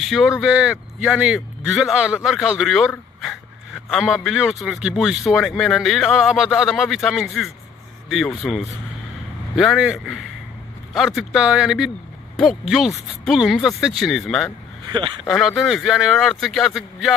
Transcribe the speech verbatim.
işiyor ve yani güzel ağırlıklar kaldırıyor. Ama biliyorsunuz ki bu iş soğan ekmeğiyle değil, ama da adama vitaminsiz diyorsunuz. Yani artık da yani bir bok yol bulunsa seçiniz man. Anladınız? Yani artık artık ya